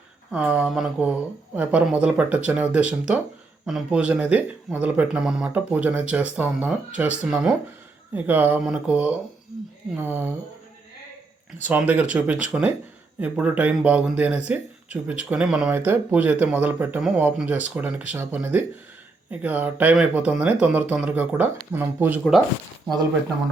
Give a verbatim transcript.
మనకు వ్యాపారం మొదలు పెట్టచ్చు అనే ఉద్దేశంతో మనం పూజ అనేది మొదలు పెట్టినాం అన్నమాట. పూజ అనేది చేస్తూ ఉందా చేస్తున్నాము. ఇక మనకు స్వామి దగ్గర చూపించుకొని ఇప్పుడు టైం బాగుంది అనేసి చూపించుకొని మనమైతే పూజ అయితే మొదలు పెట్టాము ఓపెన్ చేసుకోవడానికి షాప్ అనేది. ఇక టైం అయిపోతుందని తొందర తొందరగా కూడా మనం పూజ కూడా మొదలు పెట్టినాము.